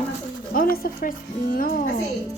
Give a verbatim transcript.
Oh, nasa first, no. Kasi,